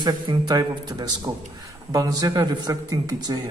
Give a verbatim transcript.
reflecting type of telescope bangzeka reflecting ki che